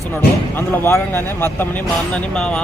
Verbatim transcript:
అందులో భాగంగానే మా అత్తమ్మని మా అన్నని మా